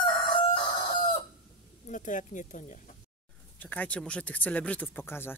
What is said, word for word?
No to jak nie, to nie. Czekajcie, muszę tych celebrytów pokazać.